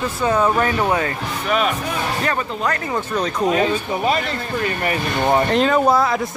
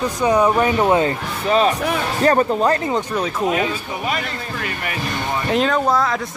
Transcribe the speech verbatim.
This uh, rain delay. Sucks. Yeah, but the lightning looks really cool. The lightning's pretty amazing to watch. And you know why? I just